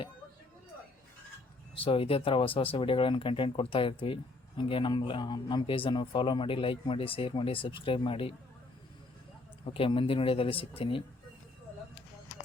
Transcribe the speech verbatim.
So ಇದೇ ಥರ ಹೊಸ ಹೊಸ ವಿಡಿಯೋಗಳನ್ನು ಕಂಟೆಂಟ್ ಕೊಡ್ತಾ ಇರ್ತೀವಿ. ಹಾಗೆ ನಮ್ಮ ನಮ್ಮ ಪೇಜನ್ನು ಫಾಲೋ ಮಾಡಿ, ಲೈಕ್ ಮಾಡಿ, ಶೇರ್ ಮಾಡಿ, ಸಬ್ಸ್ಕ್ರೈಬ್ ಮಾಡಿ. ಓಕೆ, ಮುಂದಿನ ವಿಡಿಯೋದಲ್ಲಿ ಸಿಗ್ತೀನಿ.